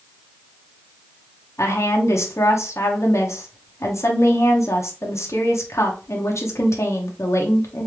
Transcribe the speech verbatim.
A hand is thrust out of the mist and suddenly hands us the mysterious cup in which is contained the latent